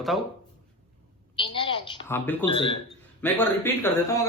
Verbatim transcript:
बताओ। Inner as. हाँ बिल्कुल सही। मैं एक बार रिपीट कर देता हूँ।